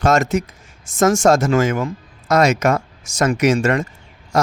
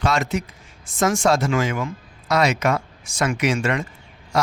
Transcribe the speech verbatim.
आर्थिक संसाधनों एवं आय का संकेंद्रण